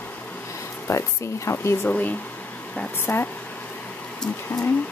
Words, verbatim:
But see how easily that's set? Okay.